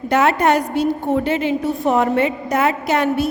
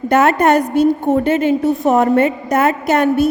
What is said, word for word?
that has been coded into format that can be